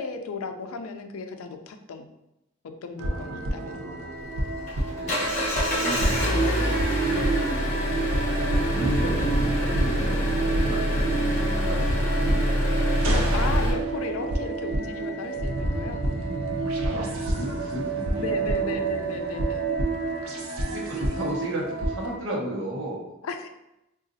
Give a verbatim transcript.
신뢰도라고 하면은 그게 가장 높았던 어떤 물건이 있다면. 아, 이 코를 이렇게 이렇게 움직이면서 할 수 있는 거요? 네네네네네네. 그게 좋다고 생각해도 사놨더라고요.